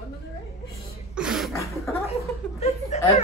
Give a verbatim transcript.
right.